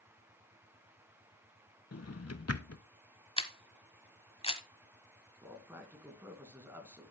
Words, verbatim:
For all practical purposes, I've